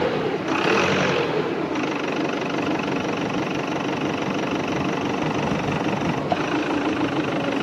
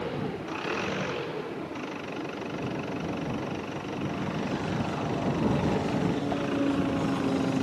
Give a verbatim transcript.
(no speech)